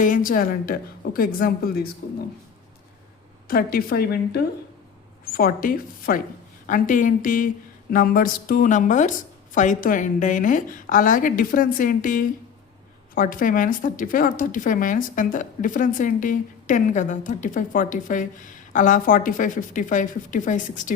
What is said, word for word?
ఏం చేయాలంటే ఒక ఎగ్జాంపుల్ తీసుకుందాం. Thirty five into forty five అంటే ఏంటి, నంబర్స్ టూ నంబర్స్ ఫైవ్తో ఎండ్ అయినాయి. అలాగే డిఫరెన్స్ ఏంటి, forty five minus thirty five are thirty five minus ఎంత డిఫరెన్స్ ఏంటి, టెన్ కదా. థర్టీ ఫైవ్ ఫార్టీ ఫైవ్ అలా forty five fifty five fifty five sixty